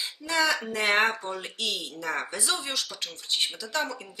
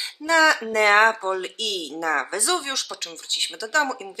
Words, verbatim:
na Neapol i na Wezuwiusz, po czym wróciliśmy do domu i mówię: